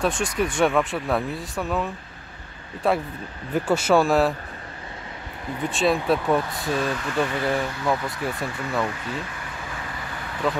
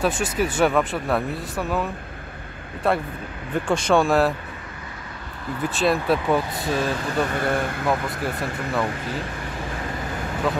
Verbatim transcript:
Te wszystkie drzewa przed nami zostaną i tak wykoszone i wycięte pod budowę Małopolskiego Centrum Nauki. Trochę